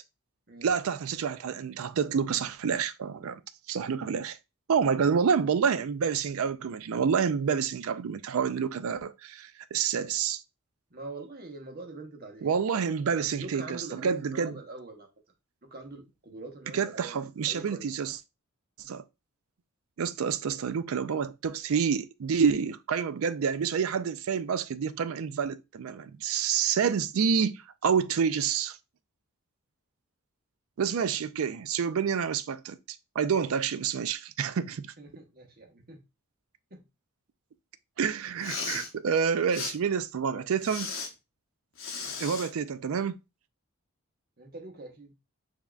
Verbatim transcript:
لا تحت نسيت واحد، انت حطيت لوكا صح في الاخر. صح لوكا في الاخر. اوه ماي جاد والله والله امبارسينج ارجيومنت والله امبارسينج ارجيومنت حوار ان لوكا ده السادس. ما والله الموضوع ده بنت عليه والله امبارسينج تيك اسطى بجد بجد. لوكا عنده القدرات بجد حف... مش ابيلتي يا اسطى يا اسطى اسطى اسطى لوكا لو بقى التوب ثلاثة دي قايمه بجد يعني بس اي حد فاهم باسكت دي قايمه انفاليد تماما. السادس دي outrageous بس ماشي اوكي. سو اوبينيون اي ريسبكتد اي دونت اكشلي بس ماشي. ماشي مين يا اسطى الرابع؟ تيتم. الرابع تيتم تمام. انت لوكا اكيد